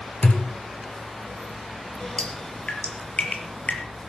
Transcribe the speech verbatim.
(no speech)